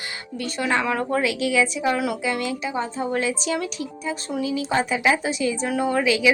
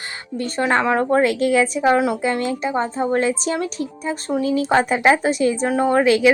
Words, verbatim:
ভীষণ আমার ওপর রেগে গেছে, কারণ ওকে আমি একটা কথা বলেছি, আমি ঠিকঠাক শুনিনি কথাটা, তো সেই জন্য ও রেগে